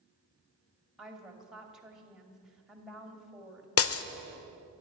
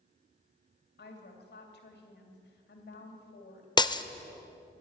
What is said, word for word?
Ivra clapped her hands and bounded forward.